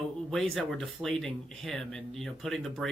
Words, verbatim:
ways that we're deflating him and, you know, putting the brakes